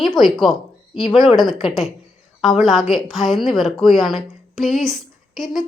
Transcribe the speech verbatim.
നീ പോയിക്കോ, ഇവളിവിടെ നിൽക്കട്ടെ. അവളാകെ ഭയന്ന് വിറക്കുകയാണ്. പ്ലീസ് എന്നെ